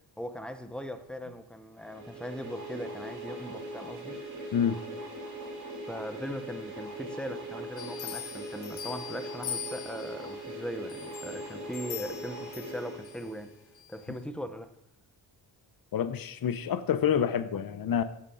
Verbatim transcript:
هو كان عايز يتغير فعلا، وكان ما كانش عايز يفضل كده، كان عايز ينضف، فاهم قصدي؟ امم فالفيلم كان كان فيه رساله كمان، غير ان هو كان اكشن. كان طبعا في الاكشن احمد السقا مفيش زيه يعني، فكان فيه فيلم كان فيه رساله وكان حلو يعني. انت بتحب تيتو ولا لا؟ والله مش مش اكتر فيلم بحبه يعني. انا